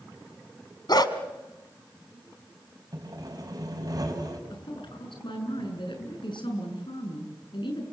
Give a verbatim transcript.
Crossed my mind that it would be someone harming, and even